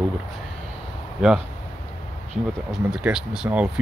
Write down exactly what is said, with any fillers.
Ja, zien wat als met de kerst met z'n allen